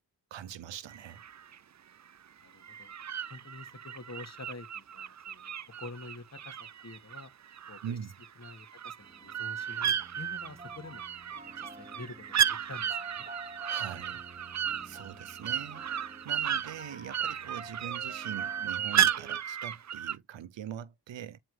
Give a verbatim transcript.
感じましたね。なるほど。ほんとに先ほどおっしゃられていた、その心の豊かさっていうのは、こう物質うん。的な豊かさに依存しないっていうのが、そこでも、こう実際見ることができたんですね。はい。そうですね。なので、やっぱりこう自分自身、日本から来たっていう関係もあって